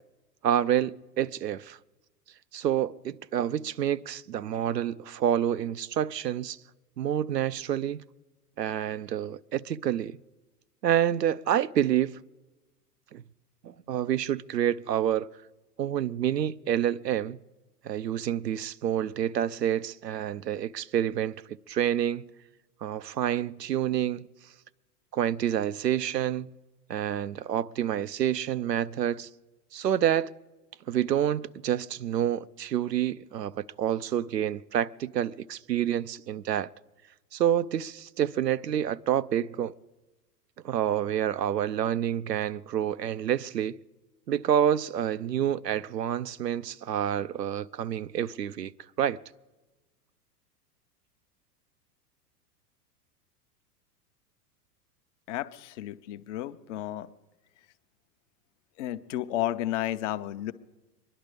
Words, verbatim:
R L H F. So it uh, which makes the model follow instructions more naturally and uh, ethically. And uh, I believe uh, we should create our own mini L L M uh, using these small data sets and uh, experiment with training, uh, fine tuning, quantization, and optimization methods so that we don't just know theory uh, but also gain practical experience in that. So, this is definitely a topic uh, where our learning can grow endlessly because uh, new advancements are uh, coming every week, right? Absolutely, bro. Uh, uh, to organize our